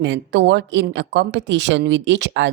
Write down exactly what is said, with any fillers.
to work in a competition with each other